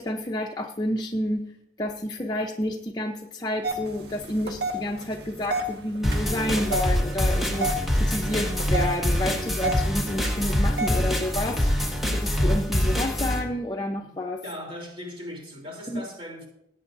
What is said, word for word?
dann vielleicht auch wünschen, dass sie vielleicht nicht die ganze Zeit so, dass ihnen nicht die ganze Zeit gesagt wird, wie sie so sein sollen oder so kritisiert werden, weißt du, als wenn sie nicht genug machen oder sowas. Würdest du irgendwie sowas sagen oder noch was? Ja, dem stimme ich zu. Das ist das, wenn